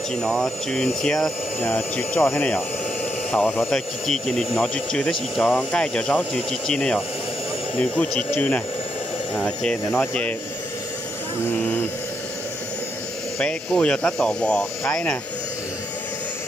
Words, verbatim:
chỉ nó chuyên xe chuyên cho thế này ạ họ có tới chỉ chỉ chỉ nó chuyên chuyên đó chỉ cho cái cho rau chỉ chỉ chỉ này ạ nếu cứ chỉ chuyên này à chè để nó chè bé cô giờ ta tỏ vỏ cái này